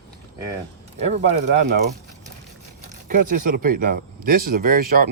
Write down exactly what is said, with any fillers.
And everybody that I know cuts this little piece. Now, this is a very sharp